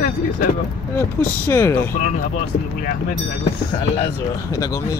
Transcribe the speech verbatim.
पुस्छ पुरानो थाहा अस्ति आफैले जाएको अल्लाह जो यता घुम्ने